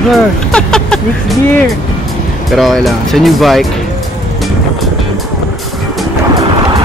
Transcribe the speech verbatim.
Next gear. Pero okay lang. Sa new bike,